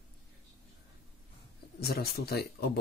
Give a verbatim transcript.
Zaraz tutaj obok